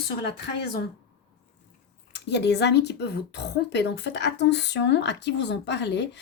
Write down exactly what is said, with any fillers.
sur la trahison. Il y a des amis qui peuvent vous tromper, donc faites attention à qui vous en parlez.